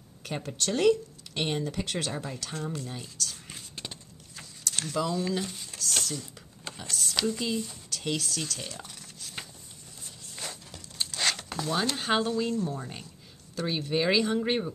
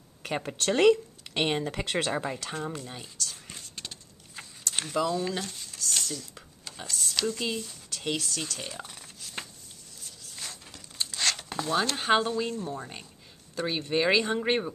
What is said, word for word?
Cappuccilli, and the pictures are by Tom Knight. Bone Soup, a spooky, tasty tale. One Halloween morning, three very hungry